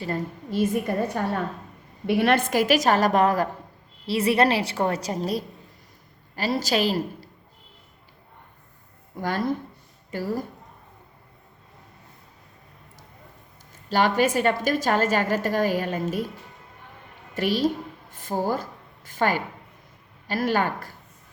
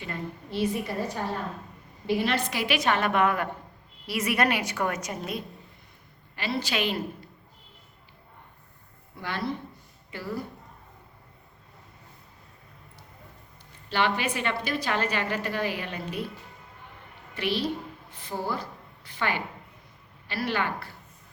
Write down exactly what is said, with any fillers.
చూడండి, ఈజీ కదా, చాలా బిగినర్స్కి అయితే చాలా బాగా ఈజీగా నేర్చుకోవచ్చండి. And chain one two, lock వేసేటప్పుడు చాలా జాగ్రత్తగా వేయాలండి. Three four five and lock.